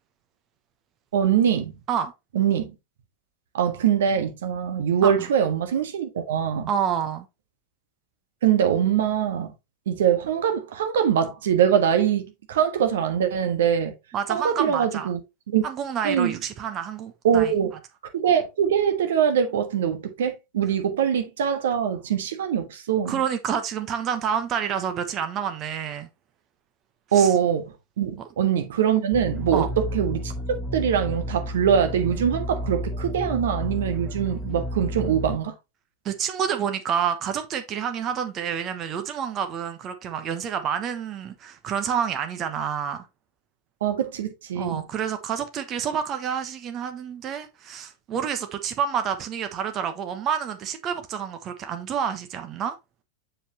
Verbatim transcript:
언니, 어, 언니. 아, 근데 있잖아. 유월 어, 초에 엄마 생신이잖아. 어. 근데 엄마 이제 환갑, 환갑 맞지? 내가 나이 카운트가 잘 안 되는데, 맞아, 환갑 환갑이라 맞아. 가지고 한국 나이로 좀, 육십 하나, 한국 나이 오, 맞아. 크게, 크게 해드려야 될 것 같은데, 어떡해? 우리 이거 빨리 짜자. 지금 시간이 없어. 그러니까 지금 당장 다음 달이라서 며칠 안 남았네. 어, 음, 어, 언니, 그러면은 뭐 어. 어떻게 우리 친척들이랑 이런 거 다 불러야 돼? 요즘 환갑 그렇게 크게 하나? 아니면 요즘 막 그럼 좀 오반가? 내 친구들 보니까 가족들끼리 하긴 하던데, 왜냐면 요즘 환갑은 그렇게 막 연세가 많은 그런 상황이 아니잖아. 아, 그치, 그치. 어, 그래서 가족들끼리 소박하게 하시긴 하는데, 모르겠어. 또 집안마다 분위기가 다르더라고. 엄마는 근데 시끌벅적한 거 그렇게 안 좋아하시지 않나?